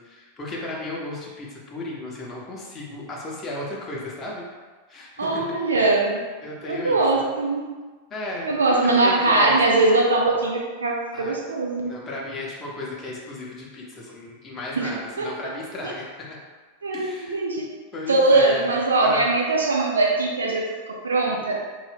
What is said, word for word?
Porque pra mim o gosto de pizza purinho, assim, eu não consigo associar outra coisa, sabe? Eu eu tenho isso. gosto. Eu É, gosto, eu não é a não carne, às vezes gosto. ela dá um pouquinho de carne, fica Ah, gostoso. não, pra mim é tipo uma coisa que é exclusiva de pizza, assim, e mais nada, senão pra mim estraga. É, entendi. Pois Toda é. mas ó, minha Ah, amiga tá chamando aqui que a janta ficou pronta.